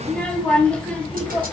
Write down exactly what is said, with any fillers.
Nan quando critico